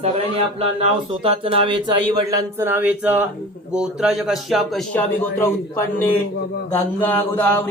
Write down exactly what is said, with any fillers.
सगळ्यांनी आपलं नाव, स्वतःच नावेचं, आई वडिलांचं नावेचं, गोत्राच्या कश्याप कश्यापी गोत्र उत्पन्ने, गंगा गोदावरी